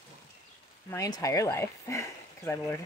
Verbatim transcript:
my entire life, because I've